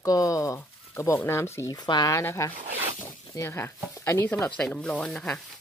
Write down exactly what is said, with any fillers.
ก็กระบอกน้ำสีฟ้านะคะเนี่ยค่ะอันนี้สำหรับใส่น้ำร้อนนะคะ